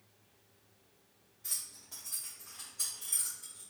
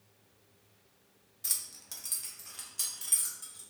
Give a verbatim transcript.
(no speech)